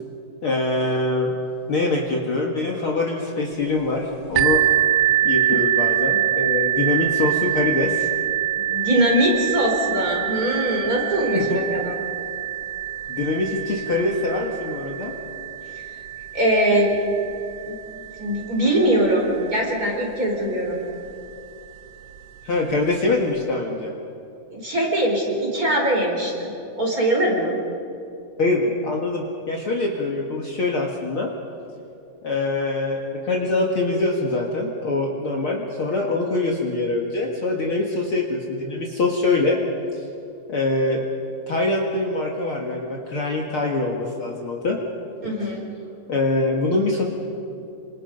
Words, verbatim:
Eee, ne yemek yapıyorum? Benim favori bir spesiyelim var. Onu yapıyoruz bazen. Eee, dinamit soslu karides. Dinamit soslu. Hmm, nasılmış bakalım? Dinamit hiç karides sever misin bu arada? Ee, bi- Bilmiyorum. Gerçekten ilk kez duyuyorum. Ha, karides yemedin mi hiç daha önce? Şeyde yemiştim. Ikea'da yemiştim. O sayılır mı? Hayır, anladım. Ya şöyle yapıyorum, yapılışı şöyle aslında. Ee, karidesi alıp temizliyorsun zaten. O normal. Sonra onu koyuyorsun bir yere önce. Sonra dinamit sosu yapıyorsun. Dinamit sos şöyle. Ee, Tayland'da bir marka var galiba. Crying Tiger olması lazım adı. Hı hı. Ee, bunun bir sos